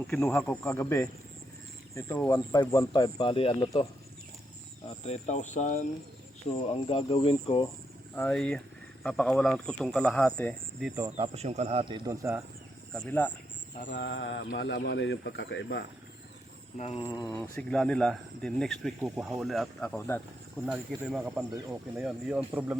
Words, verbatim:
Kinuha ko kagabi. Ito one five one five, bali ano to, uh, three thousand. So ang gagawin ko ay papakawalan ko itong kalahati dito, tapos yung kalahati doon sa kabila para malaman nila yung pagkakaiba ng sigla nila. Then next week kukuha ulit ako that. Kung nakikita yung mga kapandoy, okay na yun. Yung problem